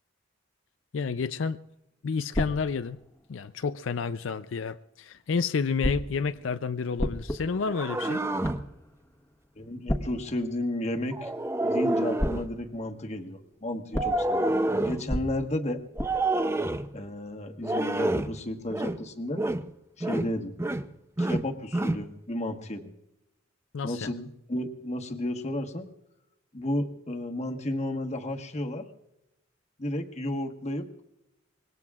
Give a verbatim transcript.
Ya geçen bir İskender yedim. Yani çok fena güzeldi ya. En sevdiğim ye- yemeklerden biri olabilir. Senin var mı öyle bir şey? Benim en çok sevdiğim yemek deyince aklıma direkt mantı geliyor. Mantıyı çok severim. Yani geçenlerde de eee İzmir'de Bursa İtal Caddesi'nde şeyde yedim. Kebap usulü bir mantı yedim. Nasıl yani? Nasıl nasıl diye sorarsan bu eee, mantıyı normalde haşlıyorlar. Direkt yoğurtlayıp